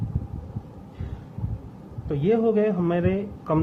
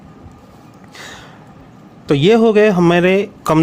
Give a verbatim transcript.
तो ये हो गए हमारे कम